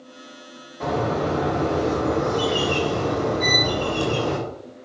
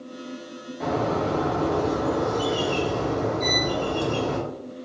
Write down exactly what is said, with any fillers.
(no speech)